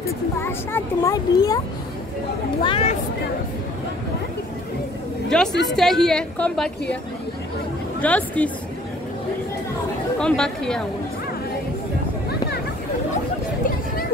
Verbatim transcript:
Justice, stay here. Come back here. Justice, come back here.